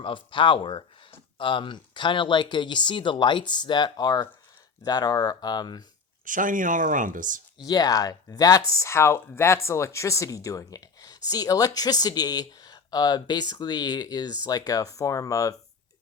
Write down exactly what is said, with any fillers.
of power. Um, kind of like uh, you see the lights that are that are um, shining all around us. Yeah, that's how that's electricity doing it. See, electricity uh, basically is like a form of